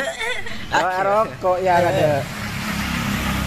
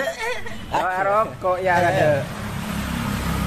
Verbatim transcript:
Rokok ya ada.